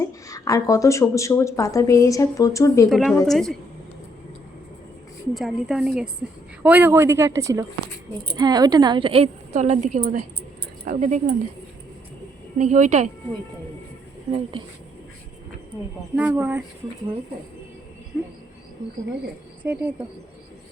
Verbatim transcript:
আর কত সবুজ সবুজ পাতা বেরিয়েছে আর প্রচুর বেগুন হয়েছে। জালিতে অনেক এসছে। ওই দেখো ওইদিকে একটা ছিল। হ্যাঁ ওইটা না, ওইটা এই তলার দিকে বোধ হয়, কালকে দেখলাম যে নাকি ওইটাই ওইটাই ওইটাই না গো আর সেটাই তো।